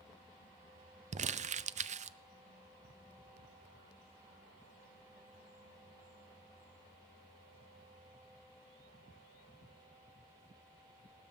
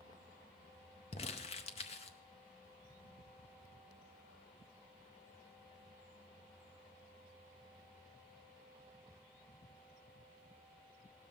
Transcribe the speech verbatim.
(no speech)